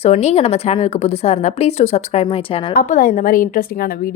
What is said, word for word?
So நீங்கள் நம்ம சேனலுக்கு புதுசாக இருந்தால் please to subscribe my channel. அப்போ தான் இந்த மாதிரி இன்ட்ரெஸ்டிங்கான வீடியோ